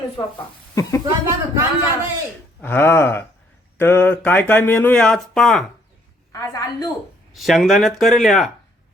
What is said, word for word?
हा तर काय काय मेनू आहे आज पा आज आलू शेंगदाण्यात करेल हा